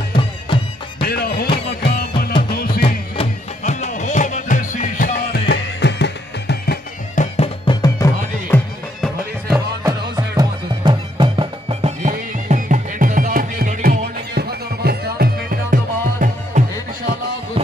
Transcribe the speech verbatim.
मेरा होर मकाम बुलंद होसी अल्लाह होर मदरसी शान है। हाँ जी हरी साहब रहो साइड मौजूद जी इंतजार की घड़ियों होने के खतर बस चांद मिनटों के बाद इंशाल्लाह कुछ